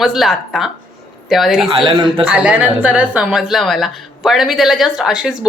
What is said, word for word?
समजलं आता, तेव्हा आल्यानंतर आल्यानंतरच समजलं मला, पण मी त्याला जस्ट अशीच